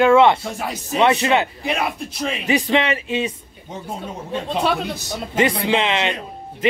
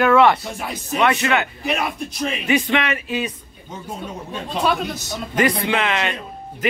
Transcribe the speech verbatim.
Rush. I said Why should so. I? Get off the train. This man is. We're going nowhere. We're going to talk to this. This man.